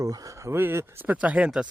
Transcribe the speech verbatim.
Ви спецагента